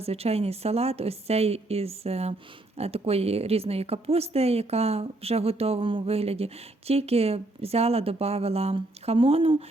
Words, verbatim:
Звичайний салат, ось цей із такої різної капусти, яка вже в готовому вигляді. Тільки взяла, додавала хамону